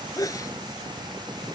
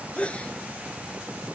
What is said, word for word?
(no speech)